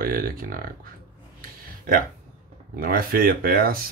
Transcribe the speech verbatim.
ele aqui na água. É, não é feia a peça.